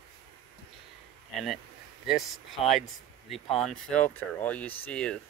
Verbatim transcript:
and it this hides the pond filter. All you see is